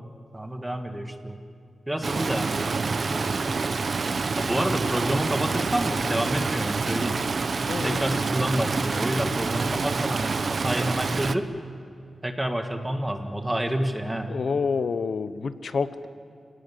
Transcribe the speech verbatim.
Şu anda devam ediyor işte. Biraz hızlı devam ediyor. Bu arada programı kapatırsam devam etmiyor. Söyleyeyim. Tekrar sıfırdan başlıyor. O yüzden programı kapatmadan hatayı hemen çözüp tekrar başlatmam lazım. O da ayrı bir şey. He. Oo, bu çok